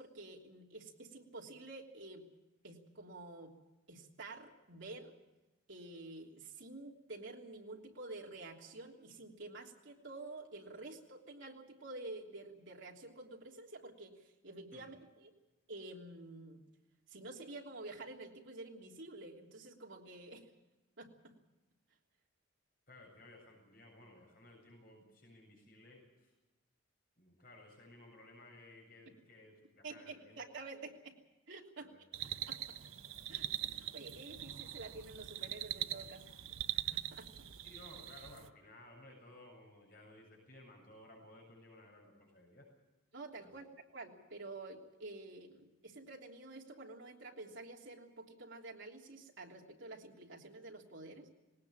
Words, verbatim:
porque es, es imposible eh, es como estar, ver, eh, sin tener ningún tipo de reacción y sin que más que todo el resto tenga algún tipo de, de, de reacción con tu presencia, porque efectivamente eh, si no sería como viajar en el tiempo y ser invisible, entonces como que... Claro, viajando, bueno, viajando en el tiempo siendo invisible... Claro, es el mismo problema que... que, que Exactamente. Oye, qué difícil se la tienen los superhéroes en todo caso. Sí, no, claro, al final, hombre, todo, como ya lo dice Spiderman, todo gran poder conlleva una gran responsabilidad. No, tal cual, tal cual, pero eh, es entretenido esto cuando uno entra a pensar y hacer un poquito más de análisis al respecto de las implicaciones de los poderes.